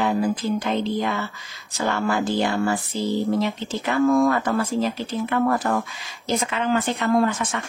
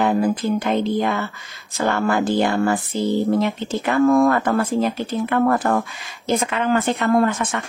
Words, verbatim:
mencintai dia selama dia masih menyakiti kamu atau masih nyakitin kamu, atau ya sekarang masih kamu merasa sakit